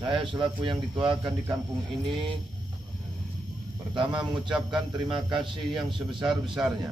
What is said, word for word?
Saya selaku yang dituakan di kampung ini, pertama mengucapkan terima kasih yang sebesar-besarnya